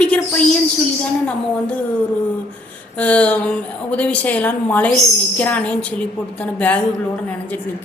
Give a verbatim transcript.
படிக்கிற பையன்னு சொல்லி தானே நம்ம வந்து ஒரு உதவி செய்யலான்னு மலையில் நிற்கிறானேன்னு சொல்லி போட்டு தானே பேகுகளோடு நினைஞ்சிட்டு